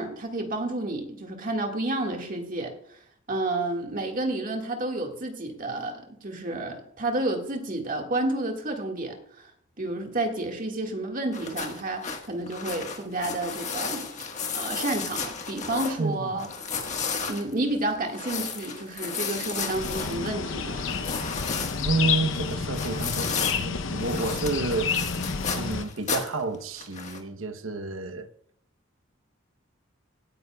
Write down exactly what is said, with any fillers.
它可以帮助你就是看到不一样的世界。嗯，每个理论它都有自己的，就是它都有自己的关注的侧重点。比如在解释一些什么问题上，它可能就会更加的这个呃擅长。比方说，嗯，你比较感兴趣，就是这个社会当中的什么问题？嗯，这个社会，我我是嗯比较好奇，就是